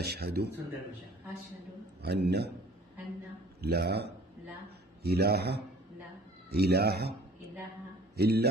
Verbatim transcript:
أشهد أن لا إله إله إلا